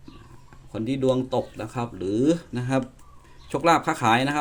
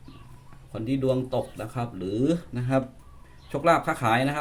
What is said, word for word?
คนที่ดวงตกนะครับหรือนะครับโชคลาภค้าขายนะครับ